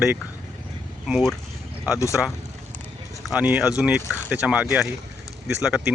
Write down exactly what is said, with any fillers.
एक मोर, दूसरा आणि अजून एक त्याच्या मागे आहे, दिसला का तीन